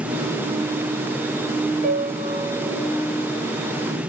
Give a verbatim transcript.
(no speech)